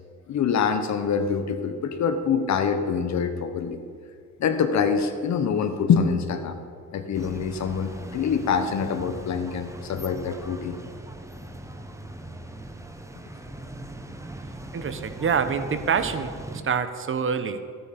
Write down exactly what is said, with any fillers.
You land somewhere beautiful, but you are too tired to enjoy it properly. That's the price, you know, no one puts on Instagram. I feel only someone really passionate about flying can survive that routine. Interesting. Yeah, I mean, the passion starts so early.